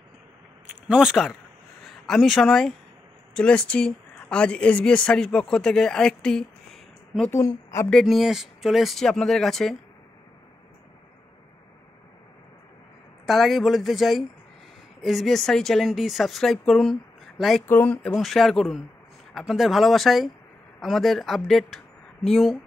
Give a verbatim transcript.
नमस्कार आमी सनय चले एसेছি आज एसबीएस शाड़ीर पक्ष थेके आरेकटी नतून अपडेट निये चले एसेছি आपनादेर काछे। तार आगेई बोले दिते चाই एसबीएस शाड़ी चैनलटी सबस्क्राइब करुन, लाइक करुन एबं शेयर करुन। आपनादेर भालोबासाय आमादेर अपडेट निउ